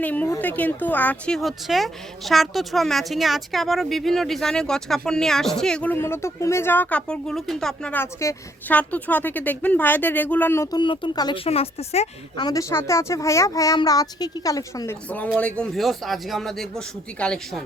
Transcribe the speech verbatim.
এই মুহূর্তে কিন্তু আছি হচ্ছে সার্থ ছোঁয়া ম্যাচিংয়ে। আজকে আবারও বিভিন্ন ডিজাইনের গজ কাপড় নিয়ে আসছি। এগুলো মূলত কমে যাওয়া কাপড়গুলো কিন্তু আপনারা আজকে সার্থ ছোঁয়া থেকে দেখবেন। ভাইয়াদের রেগুলার নতুন নতুন কালেকশন আসতেছে। আমাদের সাথে আছে ভাইয়া। ভাইয়া আমরা আজকে কি কালেকশন দেখব? আসসালামু আলাইকুম ভিউয়ার্স, আজকে আমরা দেখব সুতি কালেকশন।